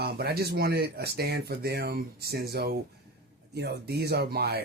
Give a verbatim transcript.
Um, but I just wanted a stand for them, Senzo. You know, these are my